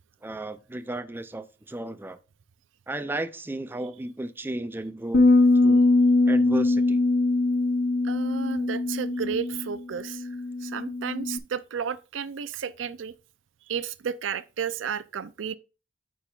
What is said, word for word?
uh, regardless of genre. I like seeing how people change and grow through adversity. Uh, that's a great focus. Sometimes the plot can be secondary if the characters are complete